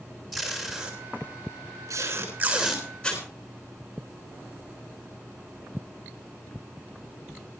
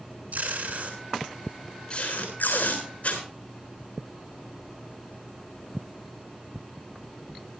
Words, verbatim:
(no speech)